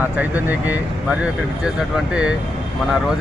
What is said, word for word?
చైతన్యకి మరియు ఇక్కడ విచ్చేసినటువంటి మన రోజా